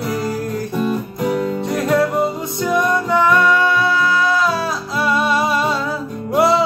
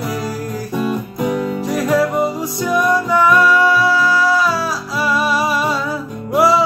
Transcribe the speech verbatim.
de revolucionar.